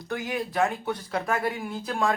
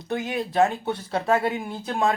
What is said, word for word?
तो ये जाने की कोशिश करता है। अगर ये नीचे मार